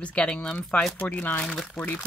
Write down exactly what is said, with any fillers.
was getting them five forty-nine with forty percent